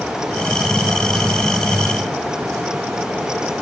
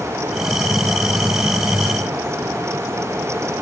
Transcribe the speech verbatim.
(no speech)